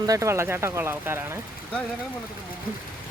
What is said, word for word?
സ്വന്തമായിട്ട് വെള്ളച്ചാട്ടമൊക്കെ ഉള്ള ആൾക്കാരാണ്.